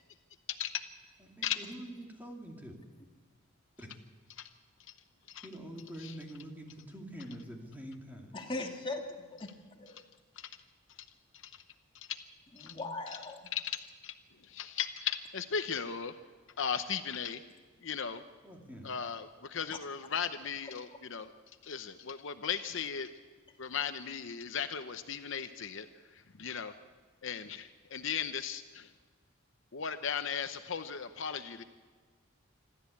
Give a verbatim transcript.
Nigga, who are you talking to? You the only person that can look into two cameras at the same time. Wow. And speaking of uh, Stephen A., you know, oh, yeah. uh, because it reminded me of, you know, listen, what, what Blake said reminded me exactly what Stephen A. said, you know, and and then this watered down as supposed apology